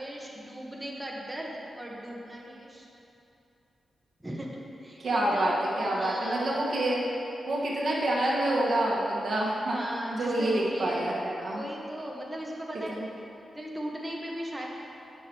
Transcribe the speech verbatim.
डूबने का डर और डूबना ही इश्क। क्या बात है, क्या बात है। मतलब वो कि, वो कितना प्यार में होगा बंदा हाँ जो जिसने ये लिख लिखी पा है। रहा है। वाह, वही तो मतलब इसमें पता है कितना दिल टूटने पे भी शायद